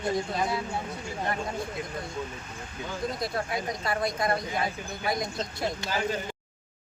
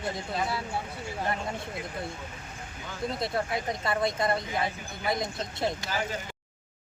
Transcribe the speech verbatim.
देतोय तुम्ही त्याच्यावर काहीतरी कारवाई करावी ही महिलांची इच्छा आहे.